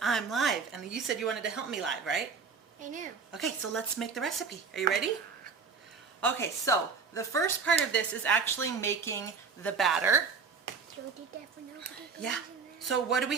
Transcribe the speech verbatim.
I'm live, and you said you wanted to help me live, right? I knew. Okay, so let's make the recipe. Are you ready? Okay, so the first part of this is actually making the batter. So did that for nobody? Yeah. So what do we